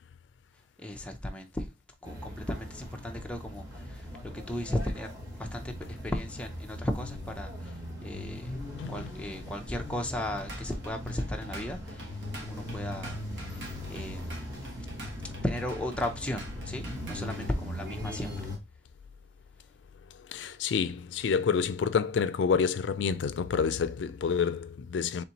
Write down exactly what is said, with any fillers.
Exactamente, completamente es importante, creo, como lo que tú dices, tener bastante experiencia en, en otras cosas para eh, cual, eh, cualquier cosa que se pueda presentar en la vida, uno pueda eh, tener otra opción, ¿sí? No solamente como la misma siempre. Sí, sí, de acuerdo, es importante tener como varias herramientas, ¿no? Para des- poder desempeñar